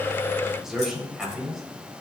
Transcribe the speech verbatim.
Exertion, happiness.